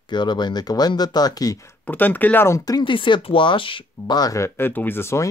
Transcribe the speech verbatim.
que ora bem, da calenda, está aqui. Portanto, calharam trinta e sete U As barra atualizações.